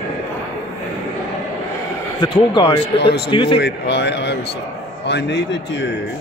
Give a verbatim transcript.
The tall guy. I was, I was do you annoyed. think? I, I was. I needed you